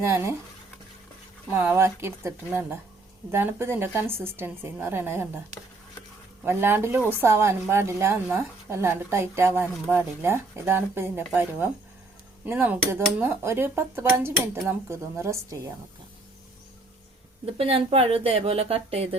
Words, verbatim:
ഞാൻ മാവാക്കി എടുത്തിട്ടുണ്ട്. കണ്ട, ഇതാണിപ്പോൾ ഇതിൻ്റെ കൺസിസ്റ്റൻസി എന്ന് പറയണത്. കണ്ട, വല്ലാണ്ട് ലൂസാവാനും പാടില്ല, എന്നാൽ വല്ലാണ്ട് ടൈറ്റ് ആവാനും പാടില്ല. ഇതാണിപ്പോൾ ഇതിൻ്റെ പരുവം. ഇനി നമുക്കിതൊന്ന് ഒരു പത്ത് പതിനഞ്ച് മിനിറ്റ് നമുക്കിതൊന്ന് റെസ്റ്റ് ചെയ്യാൻ വെക്കാം. ഇതിപ്പോൾ ഞാൻ പഴം ഇതേപോലെ കട്ട് ചെയ്ത്